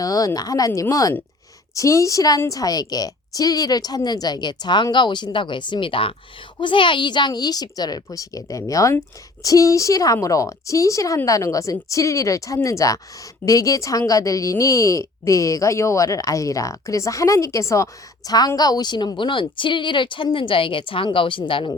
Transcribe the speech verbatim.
하나님은 진실한 자에게, 진리를 찾는 자에게 장가 오신다고 했습니다. 호세아 이 장 이십 절을 보시게 되면 진실함으로, 진실한다는 것은 진리를 찾는 자, 내게 장가 들리니 내가 여호와를 알리라. 그래서 하나님께서 장가 오시는 분은 진리를 찾는 자에게 장가 오신다는